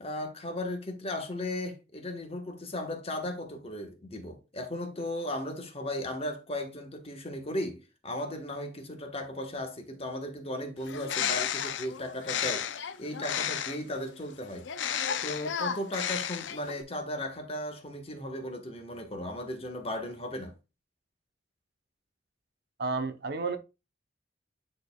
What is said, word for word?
আ খাবারের ক্ষেত্রে আসলে এটা নির্ভর করতেছে আমরা চাঁদা কত করে দিব। এখনো তো আমরা তো সবাই আমরা কয়েকজন তো টিউশনি করি। আমাদের না হয় কিছুটা টাকা-পয়সা আছে। কিন্তু আমাদের কিন্তু অনেক বন্ধু আছে বাড়ি থেকে যে টাকাটা দেয়, এই টাকাটা দিয়েই তাদের চলতে হয়। তো কত টাকা সম মানে চাঁদা রাখাটা সমীচীন হবে বলে তুমি মনে করো? আমাদের জন্য বার্ডেন হবে না? আম আমি মনে